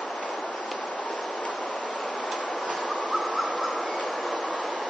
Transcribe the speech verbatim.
(no speech)